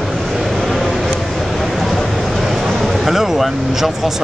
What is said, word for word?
Hello, I'm Jean-François